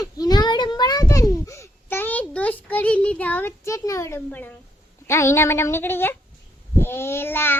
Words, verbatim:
Hina madam બનાવતા ને તઈ દોસ્ત કરી લીધા હવે ચેટના મેડમ બનાવ કા હિના મેડમ નીકળી ગયા એલા